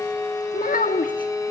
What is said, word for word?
Mouse